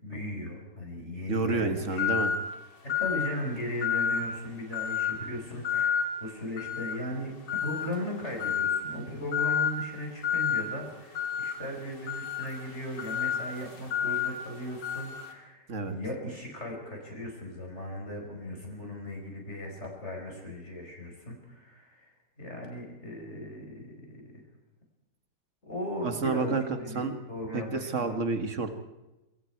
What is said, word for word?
büyüyor. Hani yeni yoruyor insan değil mi? E tabii canım, geriye dönüyorsun, bir daha iş yapıyorsun bu süreçte. Yani programını kaybediyorsun. O programın dışına çıkınca da işler birbirinin üstüne geliyor. Ya mesai yapmak zorunda kalıyorsun. Evet. Ya işi kay- kaçırıyorsun, zamanında yapamıyorsun. Bununla ilgili bir hesap verme süreci yaşıyorsun. Yani ee, o aslına bakarsan pek de sağlıklı bir iş ortamı